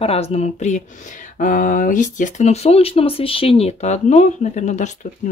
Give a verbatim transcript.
по-разному. При э, естественном солнечном освещении это одно, наверное, даже стоит